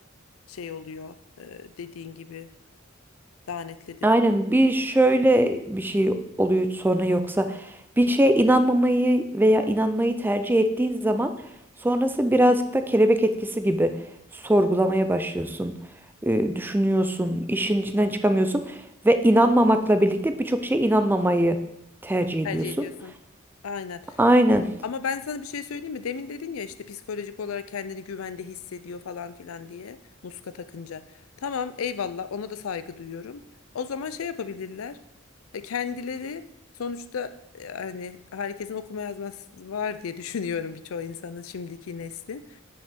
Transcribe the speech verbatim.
şey oluyor dediğin gibi lanetli. Aynen, bir şöyle bir şey oluyor sonra, yoksa bir şeye inanmamayı veya inanmayı tercih ettiğin zaman sonrası birazcık da kelebek etkisi gibi sorgulamaya başlıyorsun, e, düşünüyorsun, işin içinden çıkamıyorsun ve inanmamakla birlikte birçok şeye inanmamayı tercih Tercih ediyorsun. ediyorsun. Aynen. Aynen. Ama ben sana bir şey söyleyeyim mi? Demin dedin ya işte psikolojik olarak kendini güvende hissediyor falan filan diye muska takınca. Tamam, eyvallah, ona da saygı duyuyorum. O zaman şey yapabilirler. E, Kendileri sonuçta e, hani herkesin okuma yazması var diye düşünüyorum birçok insanın şimdiki neslin.